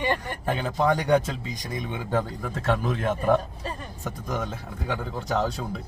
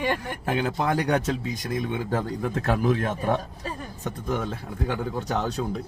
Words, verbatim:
അങ്ങനെ പാല് കാച്ചൽ ഭീഷണിയിൽ വീണിട്ടാണ് ഇന്നത്തെ കണ്ണൂർ യാത്ര. സത്യത്തിൽ അതല്ലേ, എനിക്ക് കണ്ണൂർ കുറച്ച് ആവശ്യമുണ്ട്.